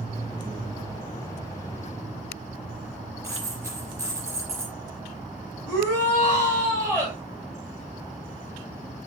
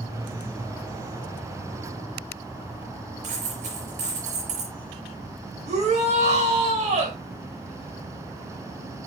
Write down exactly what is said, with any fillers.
(no speech)